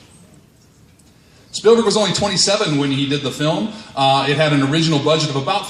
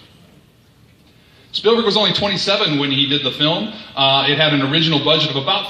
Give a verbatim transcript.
Spielberg was only twenty-seven when he did the film. Uh, it had an original budget of about